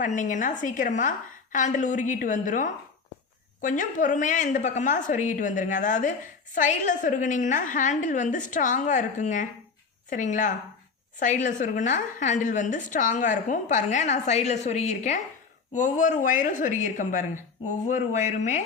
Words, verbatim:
பண்ணிங்கன்னா சீக்கிரமாக ஹேண்டில் உருகிட்டு வந்துடும். கொஞ்சம் பொறுமையாக இந்த பக்கமாக சொருகிட்டு வந்துடுங்க. அதாவது சைடில் சொருகுனிங்கன்னா ஹேண்டில் வந்து ஸ்ட்ராங்காக இருக்குங்க. சரிங்களா? சைடில் சொருகுனா ஹேண்டில் வந்து ஸ்ட்ராங்காக இருக்கும். பாருங்கள், நான் சைடில் சொருகியிருக்கேன். ஒவ்வொரு ஒயரும் சொருகியிருக்கேன் பாருங்கள். ஒவ்வொரு ஒயருமே